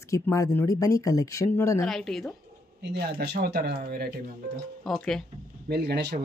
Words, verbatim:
Skip ಮಾಡಿದೆ ನೋಡಿ. ಬನ್ನಿ ಕಲೆಕ್ಷನ್ ನೋಡೋಣ. ವೆರೈಟಿ ಇದು ಇದು ದಶಾವತಾರ ವೆರೈಟಿ ಮ್ಯಾಮ್. ಇದು ಓಕೆ. ಮೇಲ್ ಗಣೇಶ